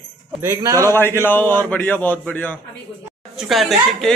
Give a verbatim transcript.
देखना। चलो भाई खिलाओ और बढ़िया, बहुत बढ़िया चुका है। देखिए